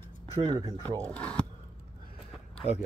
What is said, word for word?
trigger control. Okay.